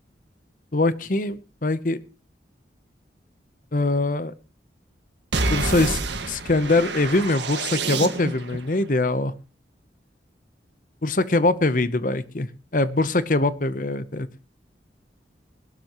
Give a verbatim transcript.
Dur bakayım. Belki eee, Bursa İs- İskender evi mi? Bursa kebap evi mi? Neydi ya o? Bursa kebap eviydi belki. Evet, Bursa kebap evi, evet evet.